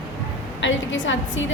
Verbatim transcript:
alt के साथ सीधे